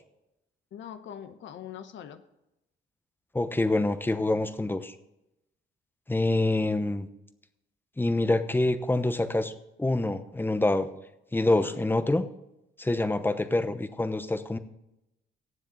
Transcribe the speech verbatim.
No, con, con uno solo. Ok, bueno, aquí jugamos con dos. Em, y mira que cuando sacas uno en un dado y dos en otro, se llama pate perro. Y cuando estás como